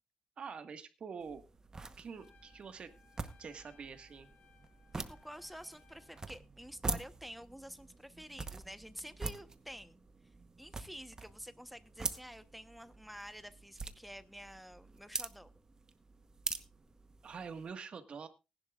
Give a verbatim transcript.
Ah, mas tipo, o que, que, que você quer saber, assim? Tipo, qual é o seu assunto preferido? Porque em história eu tenho alguns assuntos preferidos, né? A gente sempre tem. Em física, você consegue dizer assim, ah, eu tenho uma, uma área da física que é minha, meu xodó. Ah, é o meu xodó.